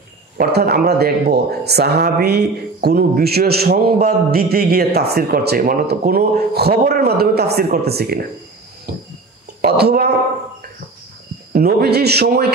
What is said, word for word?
অর্থাৎ আমরা দেখব সাহাবী কোনো বিষয় সংবাদ দিতে গিয়ে তাফসীর করছে, মানে তো কোনো খবরের মাধ্যমে তাফসীর করতেছে কিনা, অথবা নবীজির সময়